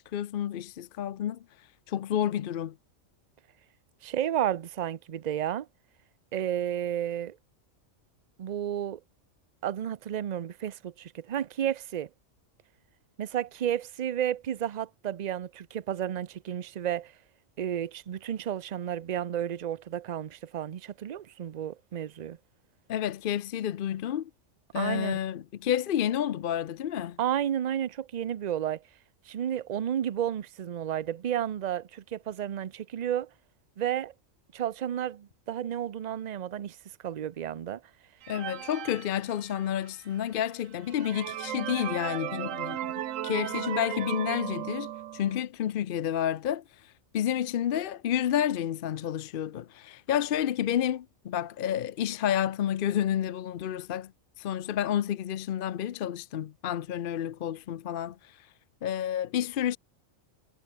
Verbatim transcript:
çıkıyorsunuz, işsiz kaldınız. Çok zor bir durum. Şey vardı sanki bir de ya. Ee, bu adını hatırlamıyorum, bir fast food şirketi. Ha, K F C. Mesela K F C ve Pizza Hut da bir anda Türkiye pazarından çekilmişti ve e, ç- bütün çalışanlar bir anda öylece ortada kalmıştı falan. Hiç hatırlıyor musun bu mevzuyu? Evet, K F C'yi de duydum. Aynen. Ee, K F C de yeni oldu bu arada, değil mi? Aynen aynen, çok yeni bir olay. Şimdi onun gibi olmuş sizin olayda. Bir anda Türkiye pazarından çekiliyor ve çalışanlar daha ne olduğunu anlayamadan işsiz kalıyor bir anda. Evet, çok kötü yani çalışanlar açısından gerçekten. Bir de bir iki kişi değil yani. Bin, K F C için belki binlercedir. Çünkü tüm Türkiye'de vardı. Bizim için de yüzlerce insan çalışıyordu. Ya şöyle ki benim bak e, iş hayatımı göz önünde bulundurursak sonuçta ben on sekiz yaşımdan beri çalıştım. Antrenörlük olsun falan. E, bir sürü